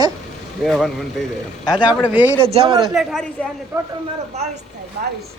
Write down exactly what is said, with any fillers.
બેવાનું મન થઈ જાય. આજે આપણે વેહીને જ જવાનું. પ્લેટ હારી છે અને ટોટલ મારો બાવીસ થાય બાવીસ.